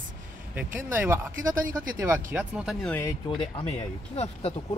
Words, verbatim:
え県内は明け方にかけては気圧の谷の影響で雨や雪が降ったところ